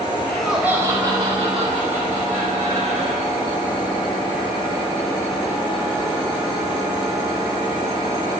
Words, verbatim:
(no speech)